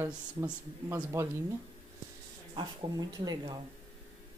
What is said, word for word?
Umas, umas bolinhas. Ah, ficou muito legal.